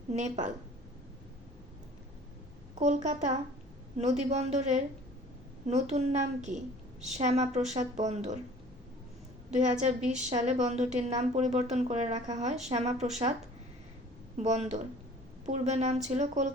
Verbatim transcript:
নেপাল। কলকাতা নদীবন্দরের নতুন নাম কি? শ্যামাপ্রসাদ বন্দর। দুই হাজার বিশ সালে বন্দরটির নাম পরিবর্তন করে রাখা হয় শ্যামাপ্রসাদ বন্দর। পূর্বে নাম ছিল কলকাতা